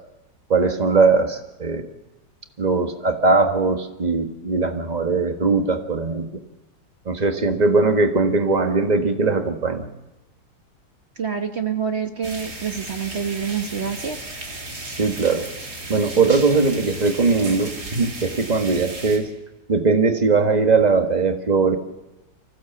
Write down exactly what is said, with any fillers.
cuáles son las, eh, los atajos y, y las mejores rutas, por ejemplo. Entonces siempre es bueno que cuenten con alguien de aquí que les acompañe. Claro, y qué mejor el que precisamente vive en la ciudad, ¿cierto? Sí, claro. Bueno, otra cosa que te recomiendo es que cuando ya estés, depende si vas a ir a la batalla de Flores